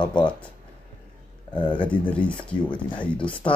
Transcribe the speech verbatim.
اباط غادي نريسكيو غادي نحيدو ستار